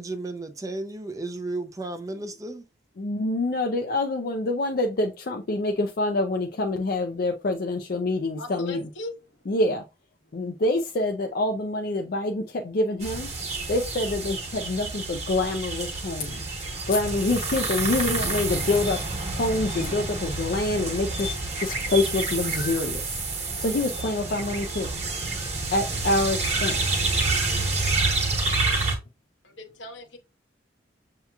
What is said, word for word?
Benjamin Netanyahu, Israel Prime Minister? No, the other one, the one that, that Trump be making fun of when he come and have their presidential meetings. Me, yeah. They said that all the money that Biden kept giving him, they said that they kept nothing but glamorous homes. But I mean, he people really made to build up homes and build up his land and make this, this place look luxurious. So he was playing with our money too, at our expense.